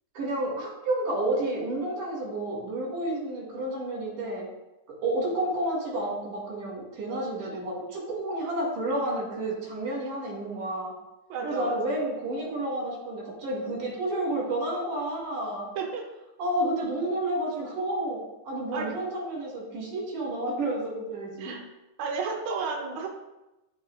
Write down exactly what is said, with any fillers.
그냥 학교인가 어디 운동장에서 뭐 놀고 있는 그런 장면인데 그 어 어두컴컴하지도 않고 막 그냥 대낮인데도 막 축구공이 하나 굴러가는 그 장면이 하나 있는 거야. 맞아, 그래서 나는 왜 맞아. 뭐 공이 굴러가나 싶었는데 갑자기 그게 토시 얼굴로 변하는 거야. 아, 나 그때 너무 놀래가지고 아니 뭐 아, 이런 장면에서 귀신이 튀어나와 이러면서 그때 알지. 아니, 한동안